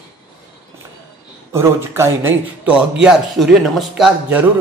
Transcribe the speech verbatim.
રોજ કાંઈ નહીં તો અગિયાર સૂર્ય નમસ્કાર જરૂર